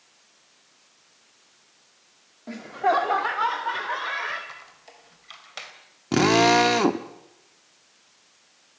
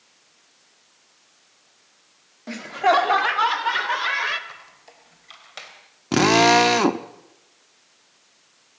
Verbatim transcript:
(no speech)